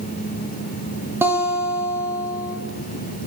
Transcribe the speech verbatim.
(no speech)